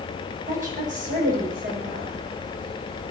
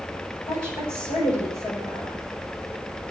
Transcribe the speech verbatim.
Such absurdity, said Nora.